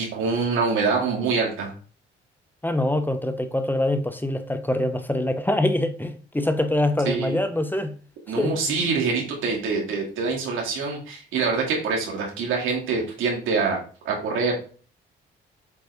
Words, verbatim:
y con una humedad muy alta. Ah, no, con treinta y cuatro grados imposible estar corriendo afuera en la calle. Quizás te puedas hasta desmayar, Sí, no sé. no, sí, ligerito te, te, te, te da insolación y la verdad que por eso, ¿verdad? Aquí la gente tiende a, a correr